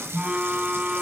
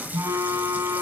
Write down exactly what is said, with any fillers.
(no speech)